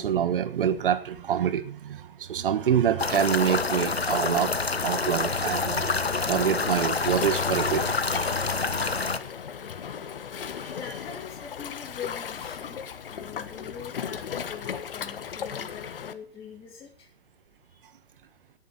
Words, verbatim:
also love a well-crafted comedy. So something that can make me uh, laugh out loud and forget my worries for a bit. Yeah, that certainly will help. Uh, do you have a favorite comedy that you revisit?